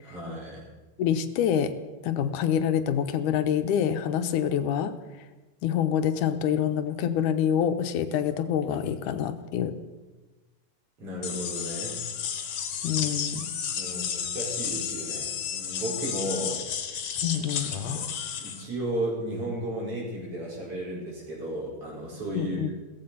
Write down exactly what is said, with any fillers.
はい。無理して、なんか限られたボキャブラリーで話すよりは、日本語でちゃんといろんなボキャブラリーを教えてあげた方がいいかなっていう。なるほどね。うん。うん、難しいですよね。僕も、うんうん。あの、一応日本語もネイティブでは喋れるんですけど、あの、そういう、うんうん。